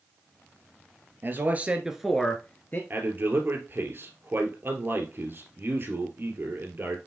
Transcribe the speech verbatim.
As I said before, at a deliberate pace, quite unlike his usual eager and dart